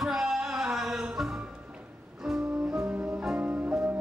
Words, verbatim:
trial.